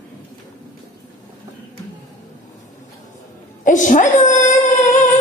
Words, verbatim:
اشهد